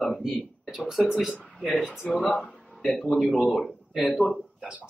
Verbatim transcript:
ために直接必要な投入労働力といたします。